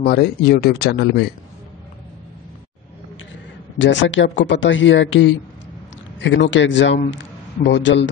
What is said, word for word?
हमारे YouTube channel में। जैसा कि आपको पता ही है कि इग्नू के एग्ज़ाम बहुत जल्द